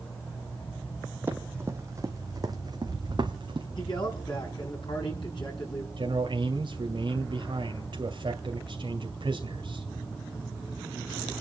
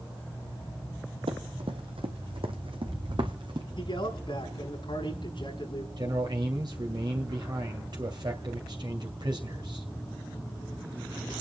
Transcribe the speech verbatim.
He galloped back, and the party, dejectedly with General Ames, remained behind to effect an exchange of prisoners.